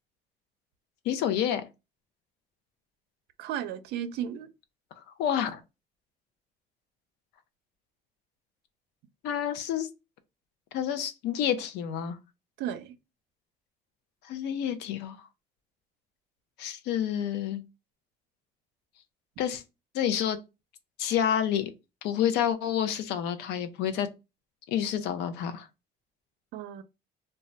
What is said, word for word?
洗手液。快了，接近了。哇，它是它是液体吗？对。它是液体哦。是，但是这里说家里不会在卧室找到它，也不会在浴室找到它。嗯，